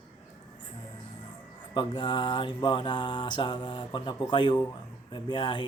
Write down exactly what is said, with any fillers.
Uh, pag uh, halimbawa na sa uh, kung na po kayo, may biyahe,